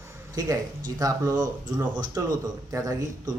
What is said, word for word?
ठीक आहे. जिथं आपलं जुनं हॉस्टेल होतं त्या जागी तुम्ही